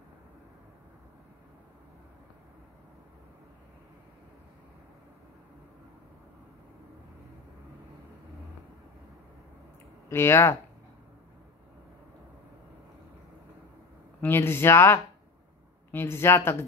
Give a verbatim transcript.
Лия, нельзя, нельзя так